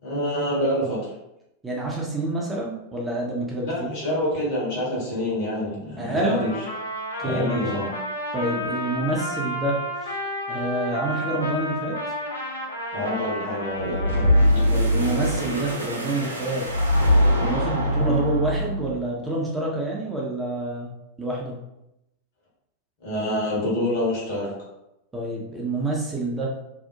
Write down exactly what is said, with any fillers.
آه بقاله فترة. يعني عشر سنين مثلا ولا اقدم من كده لا بكتير؟ مش قوي كده، مش عشر سنين يعني، اقل. أقل. أقل اوكي. طبعا. طيب الممثل ده آه عمل حاجه رمضان اللي فات؟ عمل حاجة ولا فات. طيب الممثل ده في رمضان اللي فات كان واخد بطوله هو الواحد ولا بطوله مشتركه يعني ولا لوحده؟ آه بطولة مشتركة. طيب الممثل ده